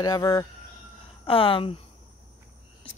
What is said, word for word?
whatever. Um,